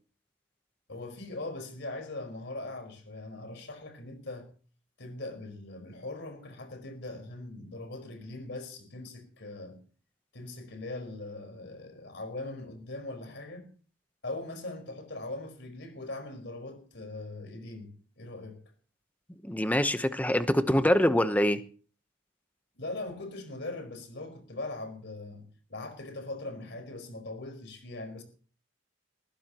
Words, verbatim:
هو في اه بس دي عايزة مهارة أعلى شوية. أنا أرشح لك إن أنت تبدأ بال- بالحرة. ممكن حتى تبدأ عشان ضربات رجلين بس، وتمسك تمسك اللي هي العوامة من قدام ولا حاجة. أو مثلا تحط العوامة في رجليك وتعمل ضربات آه، إيدين. إيه رأيك؟ دي ماشي فكرة حلوة. انت كنت مدرب ولا ايه؟ لا لا، ما كنتش مدرب، بس اللي هو كنت بلعب آه، لعبت كده فترة من حياتي بس ما طولتش فيها يعني. بس